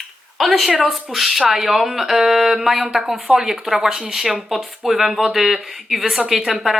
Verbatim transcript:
One się rozpuszczają, yy, mają taką folię, która właśnie się pod wpływem wody i wysokiej temperatury